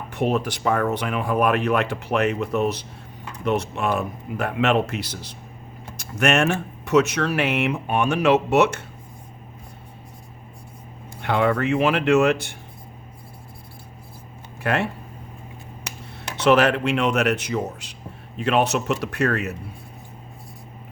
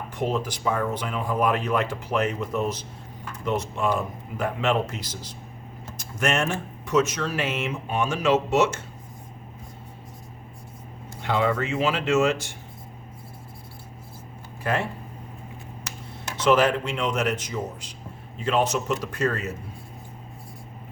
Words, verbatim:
pull at the spirals. I know how a lot of you like to play with those, those uh, that metal pieces. Then put your name on the notebook, however you want to do it. Okay? So that we know that it's yours. You can also put the period.